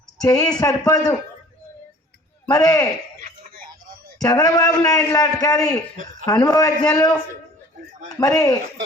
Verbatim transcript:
చెయ్యి సరిపోదు. మరి చంద్రబాబు నాయుడు లాంటి గారి అనుభవజ్ఞులు, మరి